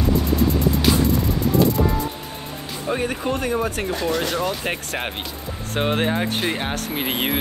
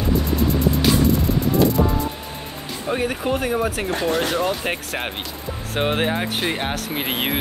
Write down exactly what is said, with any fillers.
Okay, the cool thing about Singapore is they're all tech savvy. So they actually asked me to use